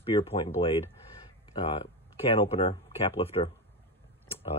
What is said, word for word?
spear point blade, uh, can opener, cap lifter. Uh,